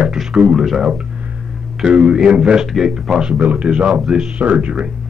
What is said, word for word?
after school is out to investigate the possibilities of this surgery.